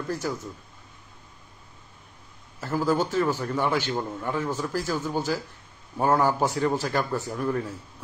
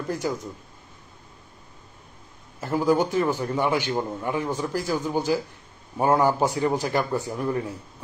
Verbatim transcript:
পেঁচা হুজুর, এখন বোধহয় বত্রিশ বছর, কিন্তু আঠাশি বলবেন, আঠাশ বছরে পেঁচা হুজুর বলছে মৌলানা আব্বাসিরে বলছে গাবগাছি, আমি বলি নাই।